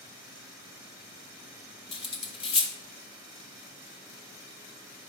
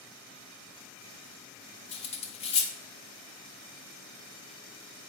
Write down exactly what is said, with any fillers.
(no speech)